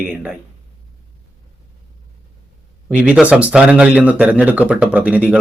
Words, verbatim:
ചെയ്യുകയുണ്ടായി. വിവിധ സംസ്ഥാനങ്ങളിൽ നിന്ന് തെരഞ്ഞെടുക്കപ്പെട്ട പ്രതിനിധികൾ